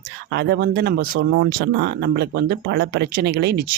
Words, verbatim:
அதை வந்து நம்ம சொன்னோன்னு சொன்னால் நம்மளுக்கு வந்து பல பிரச்சனைகளை நிச்சயம்